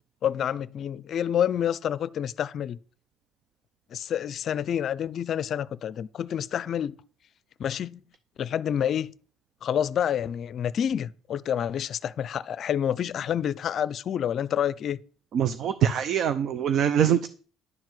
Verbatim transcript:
هو ابن عمة مين؟ ايه المهم يا اسطى، انا كنت مستحمل الس- السنتين قدمت دي تاني سنه كنت قدمت كنت مستحمل. ماشي. لحد ما ايه، خلاص بقى يعني النتيجه، قلت يا معلش استحمل، حقق حلم، مفيش احلام بتتحقق بسهوله، ولا انت رايك ايه؟ مظبوط، دي حقيقه، ولا- لازم